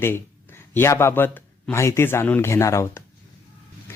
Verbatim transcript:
याबाबत माहिती जाणून घेणार आहोत.